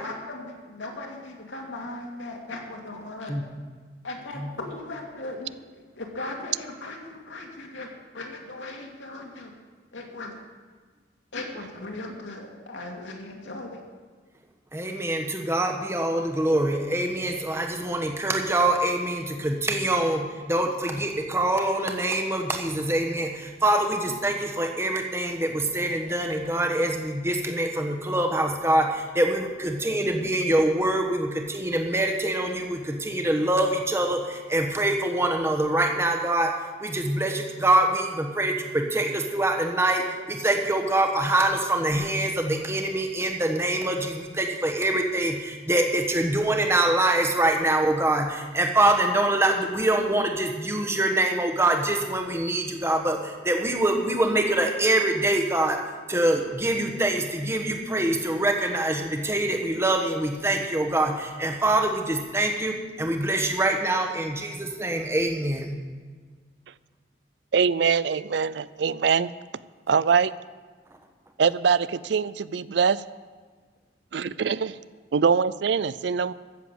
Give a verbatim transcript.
Amen. To God be all the glory. Amen. So I just want to encourage y'all, amen, to continue on. Don't forget to call on the name of Jesus. Amen. Father, we just thank you for everything that was said and done. And God, as we disconnect from the clubhouse, God, that we would continue to be in your word. We would continue to meditate on you. We continue to love each other and pray for one another. Right now, God, we just bless you, God. We even pray that you protect us throughout the night. We thank you, oh God, for hiding us from the hands of the enemy in the name of Jesus. We thank you for everything that, that you're doing in our lives right now, oh God. And Father, don't allow, we don't want to just use your name, oh God, just when we need you, God, but that we will we will make it an everyday, God, to give you thanks, to give you praise, to recognize you, to tell you that we love you and we thank you, oh God. And Father, we just thank you and we bless you right now in Jesus' name. Amen. Amen, amen, and amen. All right. Everybody continue to be blessed. Go and sin and sin no